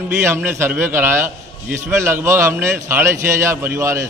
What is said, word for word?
भी हमने सर्वे कराया जिसमें लगभग हमने साढ़े छः हज़ार परिवार